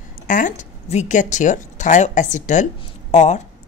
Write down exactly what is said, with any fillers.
and we get here thioacetal or